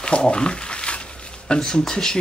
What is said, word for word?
put on, and some tissue